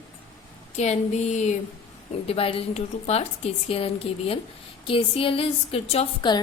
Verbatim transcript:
can be divided into two parts, K C L and K V L. K C L is Kirchhoff current